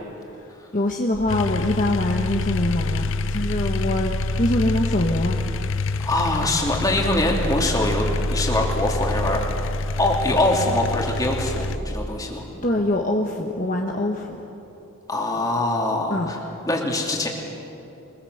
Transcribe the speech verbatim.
游戏的话，我一般玩英雄联盟，就是我英雄联盟手游。啊，是吗？那英雄联盟手游你是玩国服还是玩奥有奥服吗？或者是雕服这种东西吗？对，有欧服，我玩的欧服。啊，嗯，那你是之前